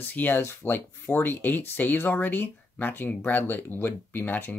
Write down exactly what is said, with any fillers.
He has like forty-eight saves already. Matching Bradley would be matching